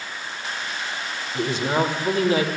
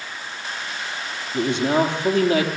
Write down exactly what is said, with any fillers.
It is now fully night.